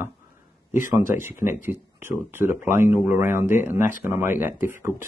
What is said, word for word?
This one's actually connected to, to the plane all around it, and that's going to make that difficult